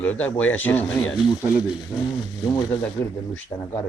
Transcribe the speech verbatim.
da boya çıkmıyor yani. Yumurtalı değil. Hmm. Yumurta da kırdım üç tane karı.